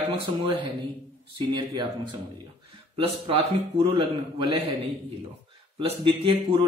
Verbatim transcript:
क्रियात्मक समूह है नहीं, सीनियर क्रियात्मक समूह लो। प्लस प्राथमिक पूर्व लग्न वलय है नहीं, ये लो। प्लस द्वितीय पूर्व